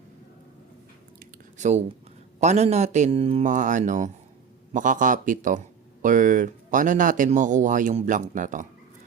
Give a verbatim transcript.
So, paano natin maano, makakopy to? Or paano natin makuha yung blank na to?